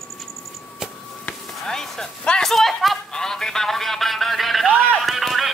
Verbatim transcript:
Nice. Masuk eh. Oke, Bang Hobi Abang.